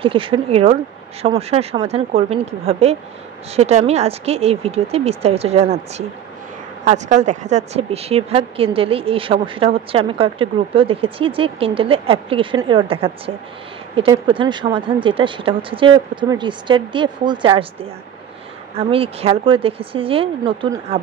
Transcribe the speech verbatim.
Application error সমস্যার সমাধান করবেন কিভাবে সেটা আমি আজকে এই ভিডিওতে বিস্তারিত জানাচ্ছি। আজকাল দেখা যাচ্ছে বেশিরভাগ কিন্ডেলে এই সমস্যাটা হচ্ছে। আমি কয়েকটা গ্রুপেও দেখেছি যে কিন্ডেলে অ্যাপ্লিকেশন এরর দেখাচ্ছে। এটার প্রধান সমাধান যেটা সেটা হচ্ছে যে প্রথমে রিস্টার্ট দিয়ে ফুল চার্জ দেওয়া। আমি খেয়াল করে দেখেছি যে নতুন